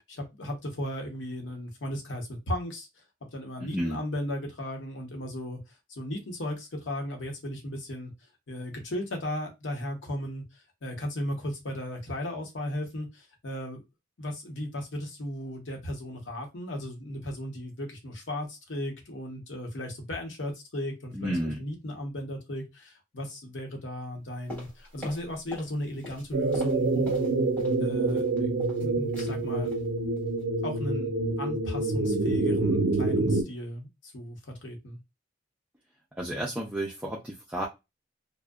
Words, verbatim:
Ich habe hatte vorher irgendwie 'nen Freundeskreis mit Punks, habe dann immer Mhm. Nietenarmbänder getragen und immer so so Nietenzeugs getragen, aber jetzt will ich 'n bisschen, äh, gechillter da daherkommen. Äh, kannst du mir mal kurz bei der Kleiderauswahl helfen? Äh, was wie was würdest du der Person raten? Also 'ne Person, die wirklich nur schwarz trägt und, äh, vielleicht so Bandshirts trägt und vielleicht solche Mhm. Nietenarmbänder trägt. Was wäre da dein also was wä was wäre so 'ne elegante Lösung, um, äh, hm, ich sage mal, auch 'nen anpassungsfähigeren Kleidungsstil zu vertreten? Also, erst mal würde ich vorab die Fra